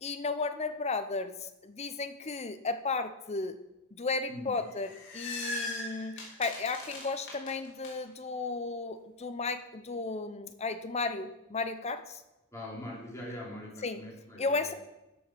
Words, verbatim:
E na Warner Brothers dizem que a parte do Harry Hum. Potter e hum, pá, há quem goste também de- do, do, Mike, do, ai, do Mario, Mario Kart. Ah, o Mario, yeah, yeah, Mario Kart também Sim, é porreiro, eu yeah, essa yeah.